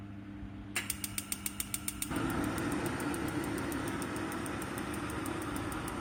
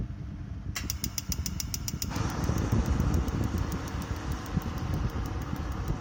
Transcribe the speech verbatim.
(no speech)